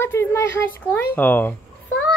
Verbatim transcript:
What is my high score? Oh.